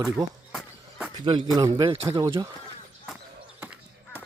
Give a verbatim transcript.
그리고 비가 있긴 한데 찾아오죠.